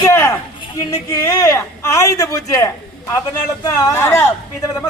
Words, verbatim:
இன்னைக்கு ஆயுத பூஜை, அதனாலதான் விதவிதமா